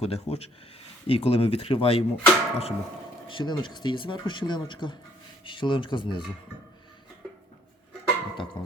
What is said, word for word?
куди хоч. І коли ми відкриваємо нашому щілиночка, стає зверху щілиночка, щілиночка знизу. Отак вона